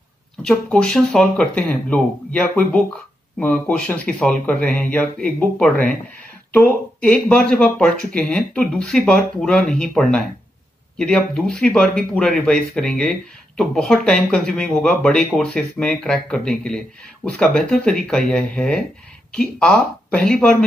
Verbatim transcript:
जब question solve करते हैं लोग या कोई बुक क्वेश्चंस की सॉल्व कर रहे हैं या एक बुक पढ़ रहे हैं, तो एक बार जब आप पढ़ चुके हैं तो दूसरी बार पूरा नहीं पढ़ना है। यदि आप दूसरी बार भी पूरा रिवाइज करेंगे तो बहुत टाइम कंज्यूमिंग होगा बड़े कोर्सेज में क्रैक करने के लिए। उसका बेहतर तरीका यह है कि आप पहली बार में